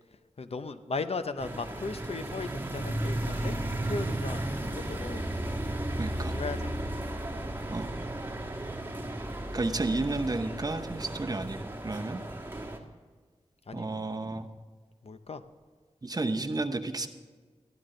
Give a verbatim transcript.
너무 마이너하잖아. 막 토이스토리 사 등장 게임인데 토요일이나 그러니까 그래야지. 어. 그러니까 이천이십 년대니까 토이스토리 아니고 그러면 아니 어 뭘까? 이천이십 년대 픽스